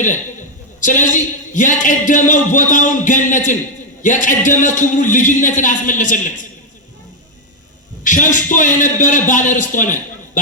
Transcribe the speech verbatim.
ስለዚህ የቀደመው ቦታውን ገነትን የቀደመ ክብሩን ልጅነትን አስመለሰለት። ሸሽቶ የነበረ ባለ ርስት ሆነ።